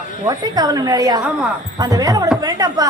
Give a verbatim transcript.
ஓட்டை காவல் வேலையா? ஆமா. அந்த வேலை உனக்கு வேண்டாம்ப்பா.